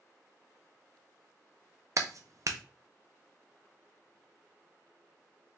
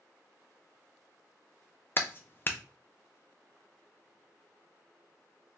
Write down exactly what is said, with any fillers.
(no speech)